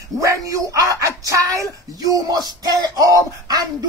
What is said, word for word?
When you are a child, you must stay home and do